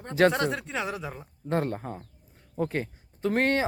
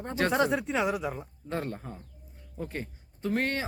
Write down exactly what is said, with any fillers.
सरासरी तीन हजार धरला धरला हां ओके. तुम्ही